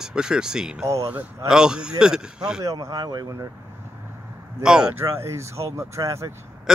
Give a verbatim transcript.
What's your scene? All of it. I, oh. Yeah, probably on the highway when they're, they're oh. uh, dry, he's holding up traffic.